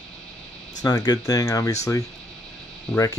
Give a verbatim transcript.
It's not a good thing, obviously. Wrecking